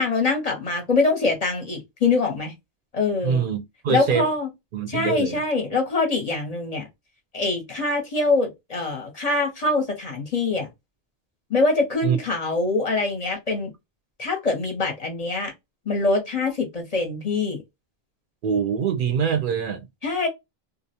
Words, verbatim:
ตังค์เรานั่งกลับมากูไม่ต้องเสียตังค์อีกพี่นึกออกไหมเอออืมเพื่อแล้วเซฟข้อมันคิดใช่ได้เลยใช่แล้วข้อดีอีกอย่างหนึ่งเนี่ยไอ้ค่าเที่ยวเอ่อค่าเข้าสถานที่อ่ะไม่ว่าจะขึ้อืมนเขาอะไรอย่างเงี้ยเป็นถ้าเกิดมีบัตรอันเนี้ยมันลดห้าสิบเปอร์เซ็นต์พี่โอ้โหดีมากเลยอ่ะใช่